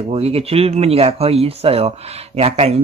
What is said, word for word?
이게 줄무늬가 거의 있어요. 약간